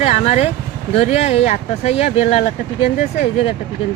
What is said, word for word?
আমারে ধরিয়া এই আত্মা চাইয়া বেলা একটা পিকেন দিয়েছে, এই জায়গায় একটা পিকেন